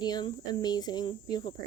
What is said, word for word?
Amazing, beautiful person.